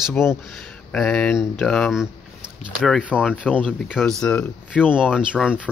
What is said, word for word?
and um, it's very fine films, because the fuel lines run from